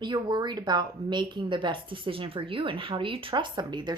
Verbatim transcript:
you're worried about making the best decision for you. And how do you trust somebody? There's